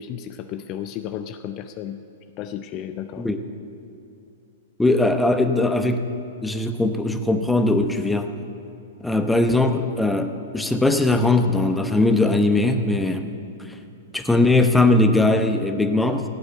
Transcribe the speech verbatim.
film, c'est que ça peut te faire aussi grandir comme personne. Je sais pas si tu es d'accord. Oui. Oui, a- a- avec, je, je comp- je comprends de où tu viens. Euh, par exemple, euh, je sais pas si ça rentre dans la famille de animé, mais tu connais Family Guy et Big Mouth?